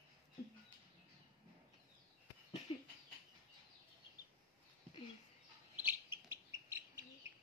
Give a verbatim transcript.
(no speech)